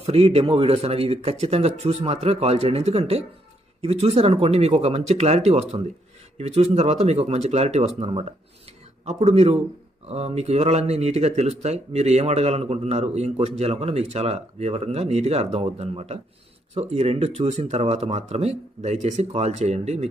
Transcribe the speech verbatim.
Free demo videos అనేవి ఇవి ఖచ్చితంగా చూసి మాత్రమే కాల్ చేయండి. ఎందుకంటే ఇవి చూసారనుకోండి మీకు ఒక మంచి క్లారిటీ వస్తుంది. ఇవి చూసిన తర్వాత మీకు ఒక మంచి క్లారిటీ వస్తుంది అనమాట. అప్పుడు మీరు మీకు వివరాలన్నీ నీట్గా తెలుస్తాయి. మీరు ఏం అడగాలనుకుంటున్నారు, ఏం క్వశ్చన్ చేయాలనుకున్నా మీకు చాలా వివరంగా నీట్గా అర్థం అవుతుంది అనమాట. సో ఈ రెండు చూసిన తర్వాత మాత్రమే దయచేసి కాల్ చేయండి.